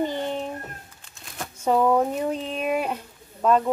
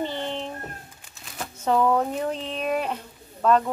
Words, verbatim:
morning. So, New Year, bago